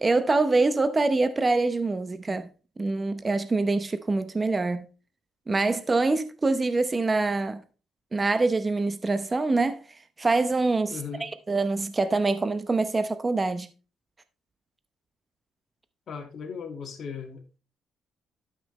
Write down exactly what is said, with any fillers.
Eu talvez voltaria para a área de música. Hum, eu acho que me identifico muito melhor. Mas estou, inclusive, assim, na, na área de administração, né? Faz uns Uhum. três anos, que é também como eu comecei a faculdade. Ah, que legal. Você